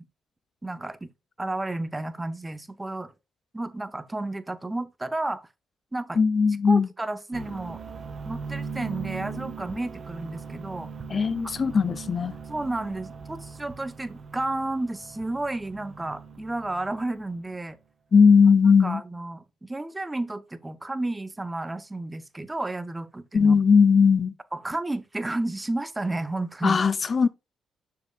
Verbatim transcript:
なんかい現れるみたいな感じで、そこをなんか飛んでたと思ったら、なんかう飛行機ん。からすでにもう乗ってる時点でエアーズロックが見えてくるんですけど、えー、そうなんですね。そうなんです。突如としてガーンってすごいなんか岩が現れるんで、うなんかん。あの、原住民にとってこう神様らしいんですけど、エアーズロックってうん。いうのは。うん。やっぱ神って感じしましたね、本当に。ああ、そう